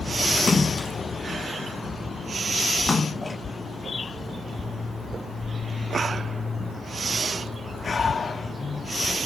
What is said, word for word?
(no speech)